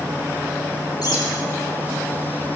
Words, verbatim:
(no speech)